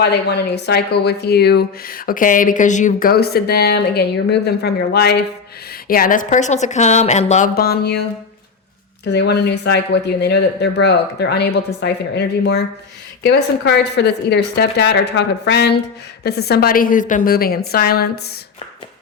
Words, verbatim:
why they want a new cycle with you, okay, because you've ghosted them. Again, you remove them from your life. Yeah, this person wants to come and love bomb you because they want a new cycle with you and they know that they're broke. They're unable to siphon your energy more. Give us some cards for this either stepdad or childhood friend. This is somebody who's been moving in silence.